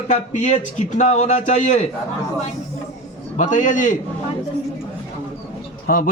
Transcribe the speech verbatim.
का पीएच कितना होना चाहिए बताइए जी। हाँ